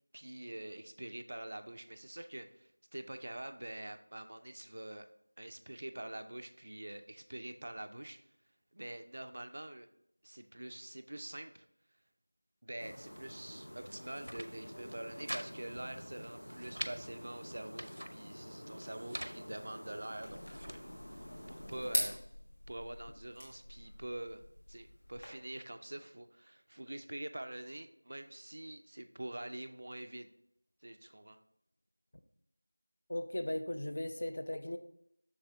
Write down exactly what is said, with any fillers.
puis euh, expirer par la bouche. Mais c'est sûr que si t'es pas capable, ben, à, à un moment donné, tu vas inspirer par la bouche, puis euh, expirer par la bouche. Mais normalement, euh, c'est plus, c'est plus simple. Ben, c'est plus optimal de, de respirer par le nez parce que l'air se rend plus facilement au cerveau. Puis c'est ton cerveau qui demande de l'air, donc euh, pour pas euh, pour avoir d'endurance puis pas, tu sais, pas finir comme ça, faut, faut respirer par le nez, même si c'est pour aller moins vite. Tu sais, tu comprends? Ok, bah écoute, je vais essayer ta technique.